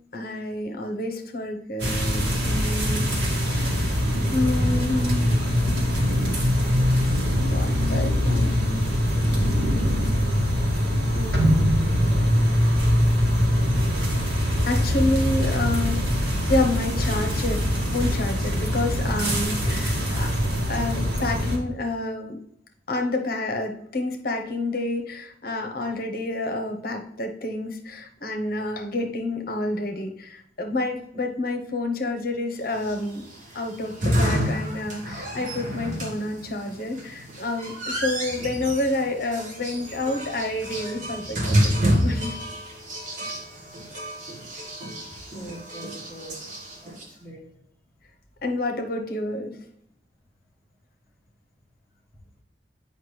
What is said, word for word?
I always forget. Mm, what I want. Actually, uh, yeah, my charger, phone charger, because um, uh, packing um on the pa- uh, things packing they uh, already uh, packed the things and uh, getting all ready. Uh, My but my phone charger is um, out of the bag and uh, I put my phone on charger. Um, so whenever I uh, went out, I really forgot to put it on. Oh, oh, oh. That's great. And what about yours?